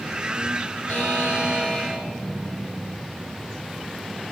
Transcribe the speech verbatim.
(no speech)